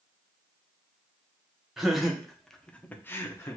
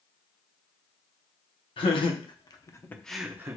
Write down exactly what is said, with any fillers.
(no speech)